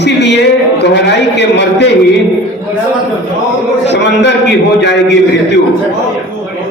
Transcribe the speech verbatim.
इसीलिए गहराई के मरते ही समंदर की हो जाएगी मृत्यु।